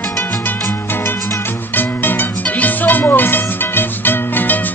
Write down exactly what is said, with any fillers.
Y somos